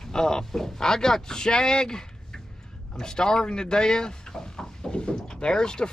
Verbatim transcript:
Uh, I got the shag. I'm starving to death. There's the